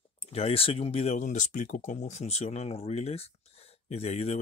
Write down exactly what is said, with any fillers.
Ya hice un video donde explico cómo funcionan los reels y de ahí debe